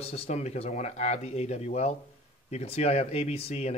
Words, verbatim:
system because I want to add the A W L. You can see I have A B C and